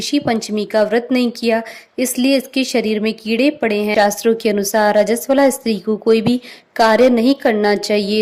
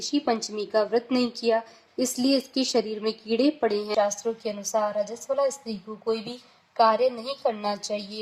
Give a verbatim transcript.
ऋषि पंचमी का व्रत नहीं किया, इसलिए इसके शरीर में कीड़े पड़े हैं। शास्त्रों के अनुसार रजस्वला स्त्री को कोई भी कार्य नहीं करना चाहिए।